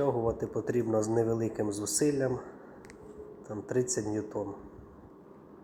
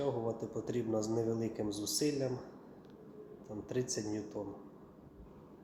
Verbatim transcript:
Стягувати потрібно з невеликим зусиллям, там тридцять ньютон.